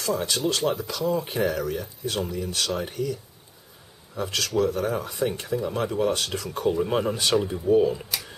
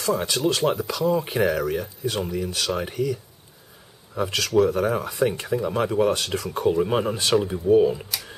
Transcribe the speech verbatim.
In fact, it looks like the parking area is on the inside here. I've just worked that out, I think. I think that might be why that's a different colour. It might not necessarily be worn.